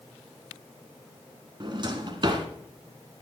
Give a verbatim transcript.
(no speech)